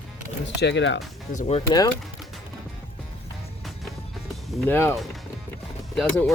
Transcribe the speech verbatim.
Let's check it out. Does it work now? No. Doesn't work.